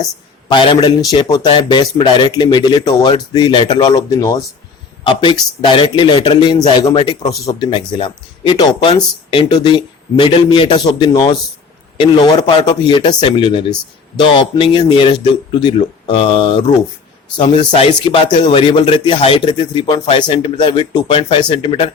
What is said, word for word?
pyramidal shape होता है, base में directly medially towards the lateral wall of the nose, apex directly laterally in zygomatic process of the maxilla. It opens into the middle meatus of the nose in lower part of hiatus semilunaris. The opening is nearest to the uh, roof. So हमें size की बात है, variable रहती है, height रहती है three point five centimetre, width two point five centimetre,